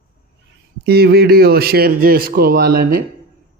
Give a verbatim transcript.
ఈ video share చేసుకోవాలని